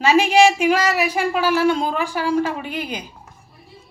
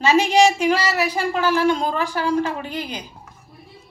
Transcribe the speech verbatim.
ನನಗೆ ತಿಂಗಳ ರೇಷನ್ ಕೊಡಲ್ಲ, ಮೂರು ವರ್ಷ ಮಟ್ಟ ಹುಡುಗಿಗೆ